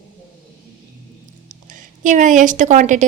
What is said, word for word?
ಇವಾಗ ಎಷ್ಟು ಕ್ವಾಂಟಿಟಿ